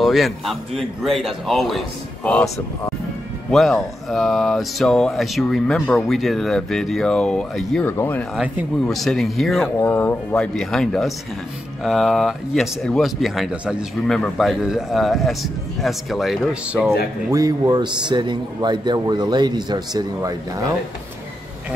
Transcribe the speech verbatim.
Todo bien? I'm doing great as always. Awesome. Well, uh, so as you remember, we did a video a year ago, and I think we were sitting here yeah. or right behind us. Uh, yes, it was behind us. I just remember by the uh, es escalator. So exactly. We were sitting right there where the ladies are sitting right now.